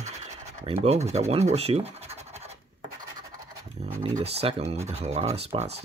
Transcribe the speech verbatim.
Rainbow, we got one horseshoe. Now we need a second one. We got a lot of spots